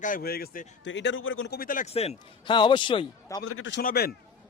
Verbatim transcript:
গায়েব হয়ে গেছে, তো এটার উপরে কোন কবিতা লিখছেন? হ্যাঁ অবশ্যই, তো আমাদেরকে একটু শোনাবেন।